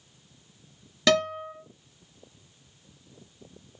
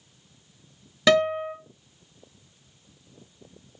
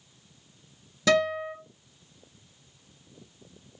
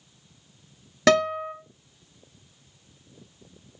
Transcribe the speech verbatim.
(no speech)